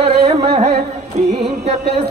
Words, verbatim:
महबीन के